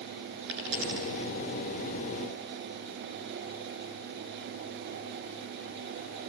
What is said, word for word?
(no speech)